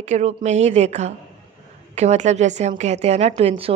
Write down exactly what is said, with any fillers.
के रूप में ही देखा कि मतलब जैसे हम कहते हैं ना ट्विन सोल